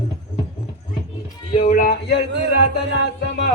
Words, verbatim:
एवढा यळती रातना समा